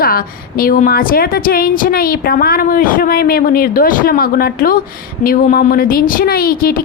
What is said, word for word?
నీవు మా చేత చేయించిన ఈ ప్రమాణము విషయమై మేము నిర్దోషులమగునట్లు నీవు మమ్మను దించిన ఈ కిటికీ